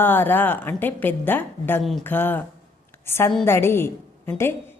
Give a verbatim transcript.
తార అంటే పెద్ద డంక. సందడి అంటే